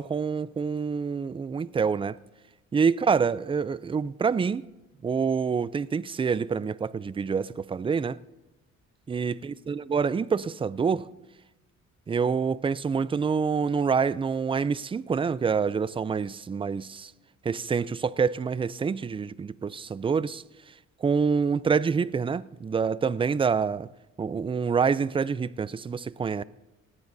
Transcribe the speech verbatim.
com, com o Intel, né? E aí, cara, eu, eu, pra mim, o, tem, tem que ser ali pra mim a placa de vídeo essa que eu falei, né? E pensando agora em processador, eu penso muito no, no, Ry- no A M cinco, né? Que é a geração mais, mais recente, o socket mais recente de, de, de processadores, com um Threadripper, né? Da, também da, um um Ryzen Threadripper, não sei se você conhece.